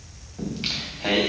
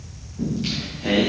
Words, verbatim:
Hey,